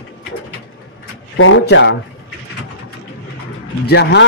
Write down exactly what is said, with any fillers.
पहुंचा जहां